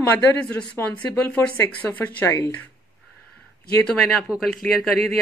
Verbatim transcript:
mother is responsible for sex of a child, ये तो मैंने आपको कल क्लियर कर ही दिया